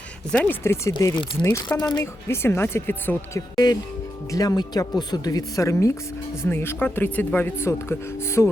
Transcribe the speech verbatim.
Замість тридцять дев'ять знижка на них вісімнадцять відсотків. Для миття посуду від Cermix знижка тридцять два відсотки.